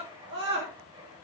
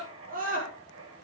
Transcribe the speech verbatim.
(no speech)